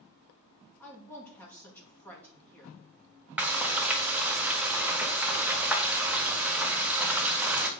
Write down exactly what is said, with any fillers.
I won't have such a fright in here.